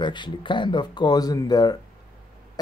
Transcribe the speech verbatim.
actually kind of causing their